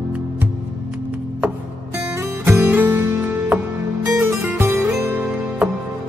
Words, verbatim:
(no speech)